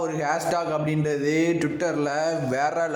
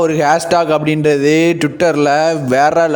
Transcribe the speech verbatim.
ஒரு ஹேஷ்டாக் அப்படின்றது ட்விட்டரில் வேற